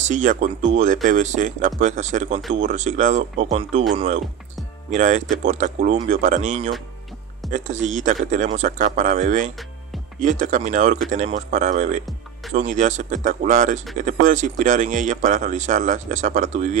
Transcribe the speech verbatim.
silla con tubo de P V C la puedes hacer con tubo reciclado o con tubo nuevo. Mira este portacolumbio para niños, esta sillita que tenemos acá para bebé y este caminador que tenemos para bebé. Son ideas espectaculares que te puedes inspirar en ellas para realizarlas, ya sea para tu vivienda